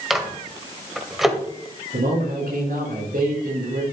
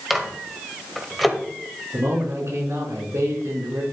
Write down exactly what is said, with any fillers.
The moment I came out, my faith in deliverance